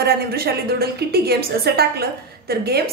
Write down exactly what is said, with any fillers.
आणि Vrushali दुडल kitty games असं टाकलं तर गेम्स